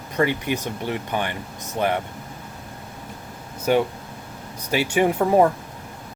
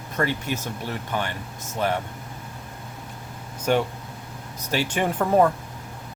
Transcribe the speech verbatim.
pretty piece of blued pine slab. So stay tuned for more.